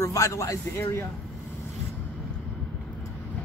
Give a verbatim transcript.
Revitalize the area.